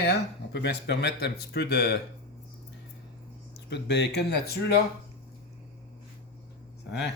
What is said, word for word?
Hein? On peut bien se permettre un petit peu de, un petit peu de bacon là-dessus, là. Hein?